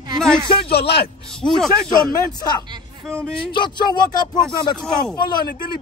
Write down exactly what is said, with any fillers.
We'll change your life. We'll change your mental. Feel me? Structure workout program that you can follow on a daily